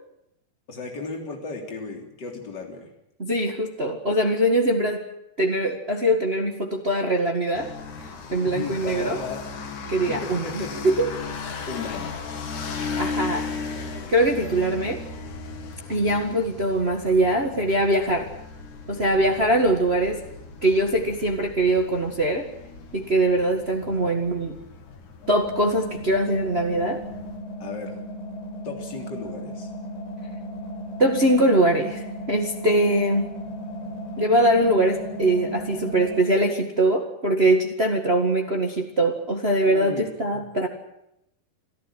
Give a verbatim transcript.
O sea, que no me importa de qué, güey. Quiero titularme, güey. Sí, justo. O sea, mi sueño siempre ha, tener, ha sido tener mi foto toda relamida, en blanco y negro, que diga una. Ajá. Creo que titularme, y ya un poquito más allá, sería viajar. O sea, viajar a los lugares que yo sé que siempre he querido conocer y que de verdad están como en mi top cosas que quiero hacer en la vida. A ver, top cinco lugares. Top cinco lugares. Este. Le voy a dar un lugar eh, así súper especial a Egipto, porque de chiquita me traumé con Egipto. O sea, de verdad yo estaba tra